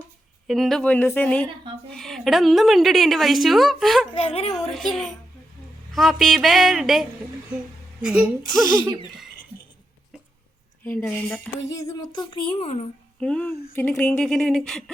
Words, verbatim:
എന്ത് പൊന്നൂസേ നീ എടാ ഒന്നും മിണ്ടടി എന്റെ വൈശു. Happy birthday. വേണ്ട വേണ്ട, ഇത് മൊത്തം ക്രീമാണോ? പിന്നെ ക്രീം കേക്കിന് പിന്നെ